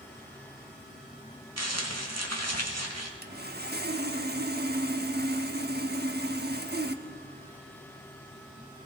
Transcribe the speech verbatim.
(no speech)